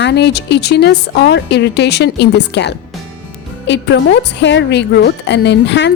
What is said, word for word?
manage itchiness or irritation in the scalp. It promotes hair regrowth and enhances